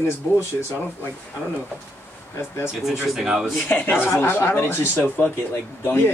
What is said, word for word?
This bullshit, so I don't like. I don't know. That's that's. It's bullshit. Interesting. I was. Yeah, I, I, I, I don't, it's just so fuck it. Like don't. Yeah. Even